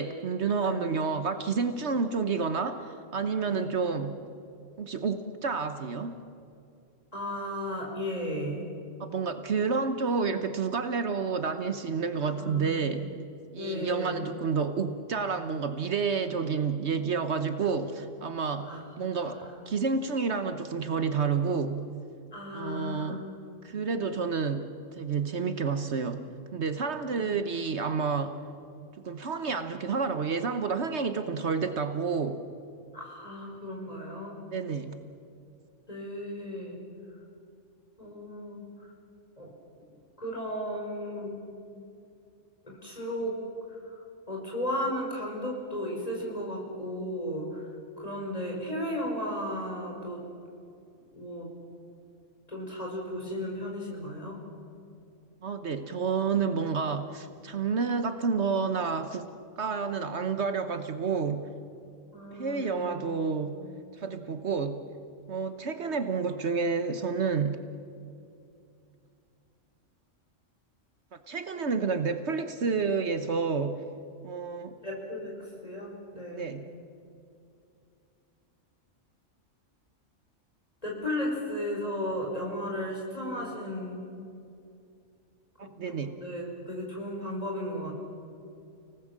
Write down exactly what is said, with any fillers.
봉준호 감독 영화가 기생충 쪽이거나 아니면은 좀 혹시 옥자 아세요? 아, 예. 아, 뭔가 그런 쪽 이렇게 두 갈래로 나뉠 수 있는 것 같은데 이 영화는 네. 조금 더 옥자랑 뭔가 미래적인 얘기여가지고 아마 뭔가 기생충이랑은 조금 결이 다르고 아, 어 그래도 저는 되게 재밌게 봤어요. 근데 사람들이 아마 조금 평이 안 좋긴 하더라고요. 예상보다 흥행이 조금 덜 됐다고. 아, 그런가요? 네네. 네. 어, 어, 그럼 주로 어, 좋아하는 감독도 있으신 것 같고, 그런데 해외 영화도 뭐 좀 자주 보시는 편이신가요? 아, 네. 저는 뭔가 장르 같은 거나 국가는 안 가려가지고 해외 영화도 자주 보고, 어, 최근에 본 것 중에서는, 아, 최근에는 그냥 넷플릭스에서, 어, 넷플릭스요? 네. 네. 넷플릭스에서 영화를 시청하시는 아, 네네. 네, 되게 좋은 방법인 것 같아요.